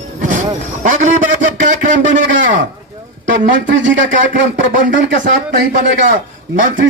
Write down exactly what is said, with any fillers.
अगली बार जब कार्यक्रम बनेगा तो मंत्री जी का कार्यक्रम प्रबंधन के साथ नहीं बनेगा, मंत्री